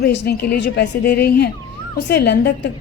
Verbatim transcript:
भेजने के लिए जो पैसे दे रही हैं उसे लंदक तक